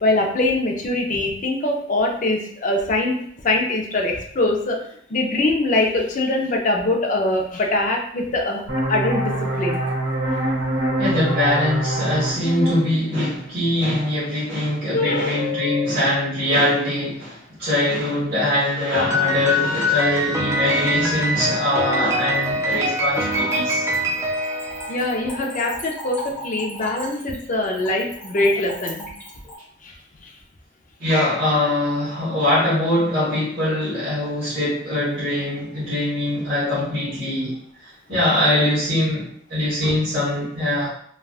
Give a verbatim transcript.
While applying maturity, think of artists, uh, science, scientists, or explorers. uh, They dream like uh, children, but about uh, but act with uh, adult discipline. Yeah, that balance uh, seem to be the key in everything uh, between dreams and reality. Childhood and uh, adult uh, imaginations uh, and responsibilities. Yeah, you have captured perfectly. Balance is a life great lesson. Yeah, uh, what about uh, people uh, who step uh, dream dreaming uh, completely? Yeah, uh, you've seen you've seen some uh,